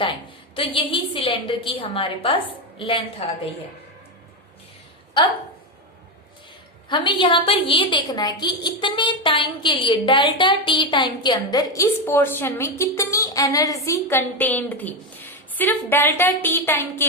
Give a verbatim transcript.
Time. तो यही cylinder की हमारे पास लेंथ आ गई है। अब हमें यहाँ पर ये देखना है कि इतने टाइम के लिए डेल्टा टी टाइम के अंदर इस पोर्शन में कितनी एनर्जी कंटेन्ड थी। सिर्फ डेल्टा टी टाइम के